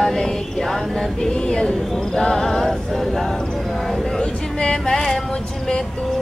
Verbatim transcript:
या नबी अल हुदा सलाम तुझ में मैं मुझ में तू